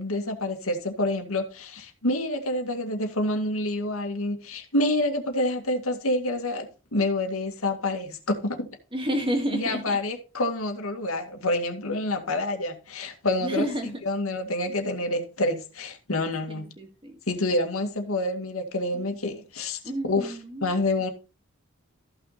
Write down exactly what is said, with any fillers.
desaparecerse, por ejemplo, mira que te, que te esté formando un lío a alguien, mira que porque dejaste esto así, que no sé, me desaparezco y aparezco en otro lugar, por ejemplo, en la playa o en otro sitio donde no tenga que tener estrés. No, no, Sí, no. sí, sí. Si tuviéramos ese poder, mira, créeme que, uff, Ujú. más de uno